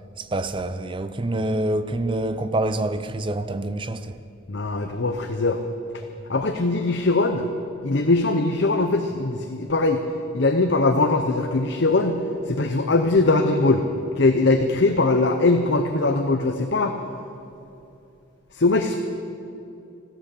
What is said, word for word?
C'est pas ça, il n'y a aucune, euh, aucune comparaison avec Freezer en termes de méchanceté. Non, mais pour moi, Freezer. Après, tu me dis Lichiron, il est méchant, mais Lichiron, en fait, c'est pareil. Il est animé par la vengeance, c'est-à-dire que Lichiron, c'est parce qu'ils ont abusé de Dragon Ball. Il a été créé par la haine pour accumuler Dragon Ball, tu vois, c'est pas. C'est au max.